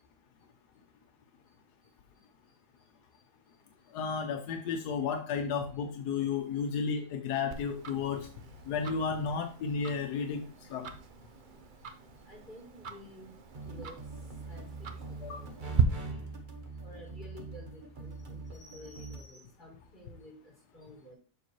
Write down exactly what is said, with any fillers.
Uh, definitely. So, what kind of books do you usually gravitate towards when you are not in a reading slump? I tend to lean towards science fiction or fantasy or a really delve into contemporary novels, something with a strong word.